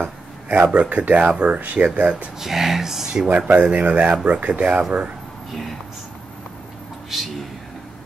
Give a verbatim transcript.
Abracadaver. She had that. Yes. She went by the name of Abracadaver. Yes. She